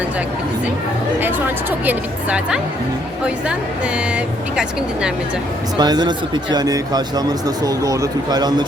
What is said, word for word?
bir dizi. E, şu an için çok yeni bitti zaten. O yüzden e, birkaç gün dinlenmece. İspanya'da nasıl peki, yani karşılanması nasıl oldu? Orada Türk hayranlığı